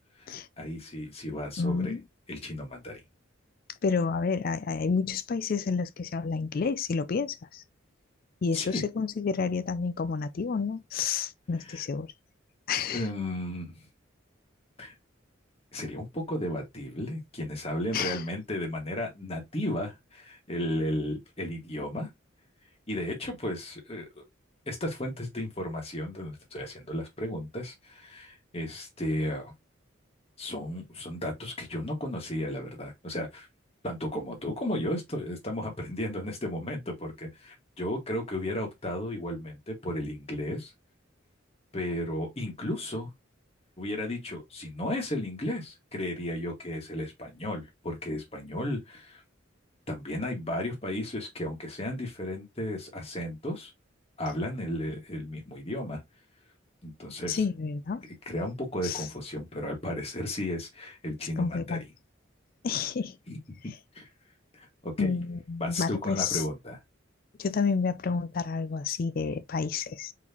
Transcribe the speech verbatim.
Ahí sí, sí va Mm, sobre el chino mandarín. Pero a ver, hay, hay muchos países en los que se habla inglés, si lo piensas. Y eso se Sí. consideraría también como nativo, ¿no? No estoy segura. em, Sería un poco debatible quienes hablen realmente de manera nativa el, el- el idioma. Y de hecho, pues, eh, estas fuentes de información donde te estoy haciendo las preguntas, este, son, son datos que yo no conocía, la verdad. O sea, tanto como tú como yo esto- estamos aprendiendo en este momento, porque yo creo que hubiera optado igualmente por el inglés, pero incluso hubiera dicho, si no es el inglés, creería yo que es el español, porque español también hay varios países que aunque sean diferentes acentos, hablan el, el mismo idioma. Sí, Entonces, ¿verdad? eh, crea un poco de confusión, pero al parecer sí es el Es chino complicado. mandarín. Ok, Mm, vas Vale, tú con la pues pregunta. yo también voy a preguntar algo así de países.